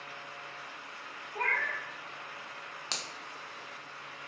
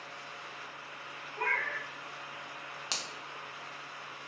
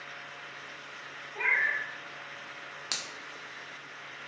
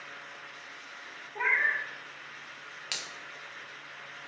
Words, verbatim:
(no speech)